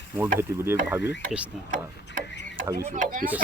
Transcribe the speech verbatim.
মোৰ ভেটি বুলি ভাবি কৃষ্ণ ভাবিছোঁ।